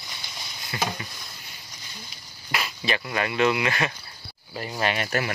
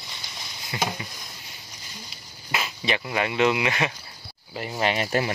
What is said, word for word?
Giật lợn lương nữa. Đây các bạn ơi, tới mình